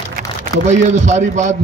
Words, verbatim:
तो भाई ये तो सारी बात